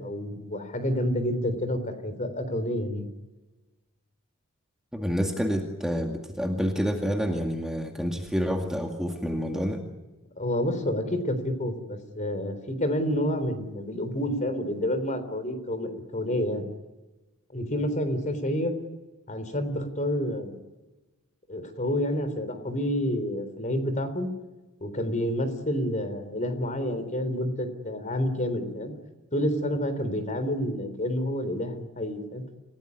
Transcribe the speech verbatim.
وحاجة جامدة جدا كده، وكانت هيبقى كونية يعني. طب الناس كانت بتتقبل كده فعلا يعني، ما كانش فيه رفض أو خوف من الموضوع ده؟ هو بص، هو أكيد كان فيه خوف، بس آه، في كمان نوع من من القبول، فاهم، والاندماج مع القوانين الكون- الكونية يعني. يعني في مثلا رسالة شهيرة عن شاب اختار اختاروه يعني عشان يضحوا بيه في العيد بتاعهم، وكان بيمثل آه، إله معين كده لمدة عام كامل، فاهم. طول السنة بقى كان بيتعامل كأنه هو الإله الحي، فاهم.